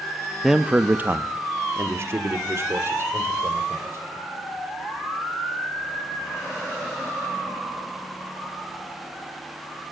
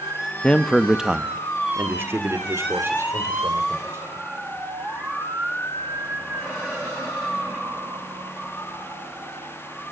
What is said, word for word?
Hamford retired and distributed his forces into Plymouth and Boston.